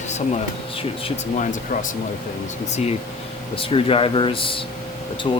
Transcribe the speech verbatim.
some uh, shoot, shoot some lines across some other things. You can see the screwdrivers, the tool